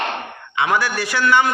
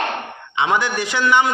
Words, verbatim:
আমাদের দেশের নাম